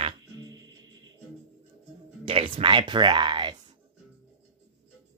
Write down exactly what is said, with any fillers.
There's my prize.